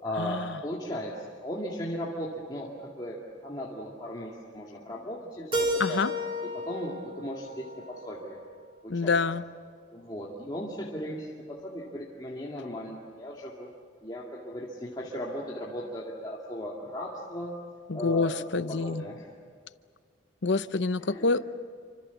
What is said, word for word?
А, получается, он еще не работает, но как бы там надо было пару месяцев, можно отработать или сколько-то, Ага. и потом ты можешь сидеть на пособии, получается. Да. Вот. И он всё это время сидит на пособии и говорит: "Мне нормально, я живу. Я, как говорится, не хочу работать. Работа- это от слова рабство", а, и тому Господи. подобное. Господи, ну какой